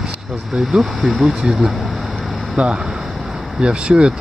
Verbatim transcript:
Сейчас дойду и будет видно. Да, я все это